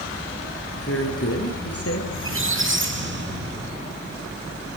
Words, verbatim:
Very good, you say?